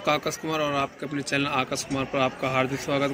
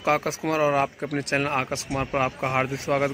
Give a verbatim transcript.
आकाश कुमार और आपके अपने चैनल आकाश कुमार पर आपका हार्दिक स्वागत।